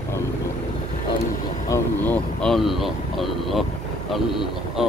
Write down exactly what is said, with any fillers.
Allah Allah Allah Allah Allah Allah Allah